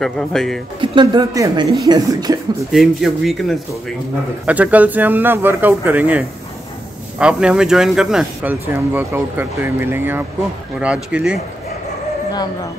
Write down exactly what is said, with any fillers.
कर रहा भाई ये कितना डरते हैं नहीं ऐसे क्या, ये इनकी अब वीकनेस हो गई। अच्छा कल से हम ना वर्कआउट करेंगे, आपने हमें ज्वाइन करना है। कल से हम वर्कआउट करते हुए मिलेंगे आपको, और आज के लिए राम राम।